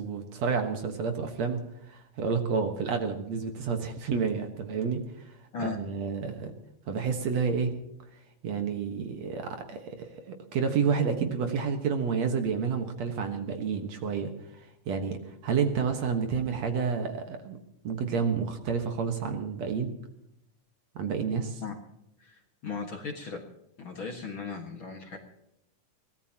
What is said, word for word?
وتتفرج على مسلسلات وافلام هيقول لك اه في الاغلب بنسبه تسعة وتسعين في المية، انت فاهمني. اه. آه فبحس اللي هي ايه يعني، آه، كده في واحد اكيد بيبقى في حاجه كده مميزه بيعملها مختلفه عن الباقيين شويه. يعني هل انت مثلا بتعمل حاجه آه، ممكن تلاقيها مختلفه خالص عن الباقيين، عن باقي الناس؟ ما ما اعتقدش، لا ما اعتقدش ان انا بعمل حاجه.